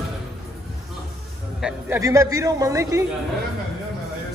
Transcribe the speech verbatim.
Heb je met Viro, man, Nicky?